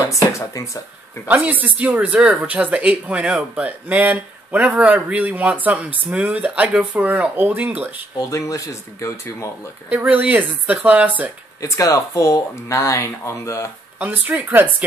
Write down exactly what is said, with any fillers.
point six, I think so. I think I'm used to Steel Reserve, which has the eight point oh, but man, whenever I really want something smooth, I go for an Old English. Old English is the go-to malt liquor. It really is. It's the classic. It's got a full nine on the on the street cred scale.